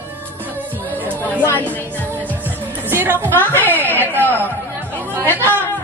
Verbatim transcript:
One. Zero. Okay, ito. Ito.